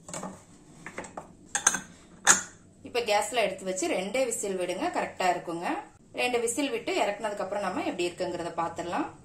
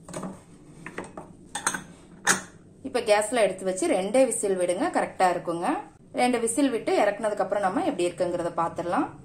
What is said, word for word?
இப்ப கேஸ்ல எடுத்து வச்சு ரெண்டே விசில் விடுங்க, கரெக்டா இருக்குங்க. ரெண்டு விசில் விட்டு இறக்குனதுக்கு அப்புறம் நம்ம எப்படி இருக்குங்கிறத பாத்துடலாம்.